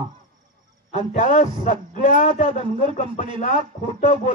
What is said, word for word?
आणि त्याला सगळ्या त्या धनगर कंपनीला खोटं बोल